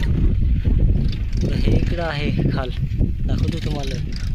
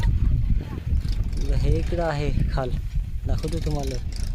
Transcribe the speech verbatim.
हे इकडं आहे खाल, दाखवतो तुम्हाला.